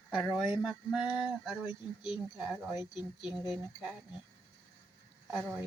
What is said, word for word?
อร่อยมากๆอร่อยจริงๆค่ะอร่อยจริงๆเลยนะคะนี่อร่อย